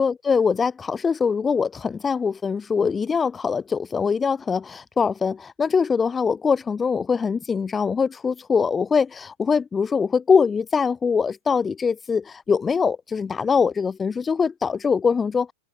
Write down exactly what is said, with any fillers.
哦，对，我在考试的时候，如果我很在乎分数，我一定要考了九分，我一定要考到多少分。那这个时候的话，我过程中我会很紧张，我会出错，我会我会比如说我会过于在乎我到底这次有没有就是达到我这个分数，就会导致我过程中